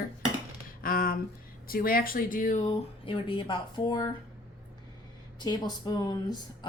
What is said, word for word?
Um, to actually do, it would be about four tablespoons